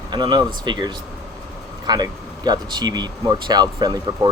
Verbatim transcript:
I don't know, this figure just kind of got the chibi, more child-friendly proportions.